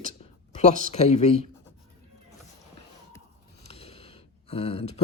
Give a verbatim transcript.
plus K V and